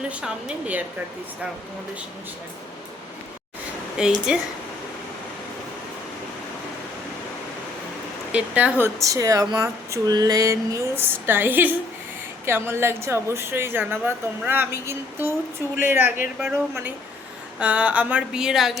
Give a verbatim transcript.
সামনে লেয়ার কাট দিয়েছিলাম তোমাদের সঙ্গে শেয়ার। এই যে এটা হচ্ছে আমার চুলের নিউ স্টাইল, কেমন লাগছে অবশ্যই জানাবা তোমরা। আমি কিন্তু চুলের আগের বারও মানে আমার বিয়ের আগে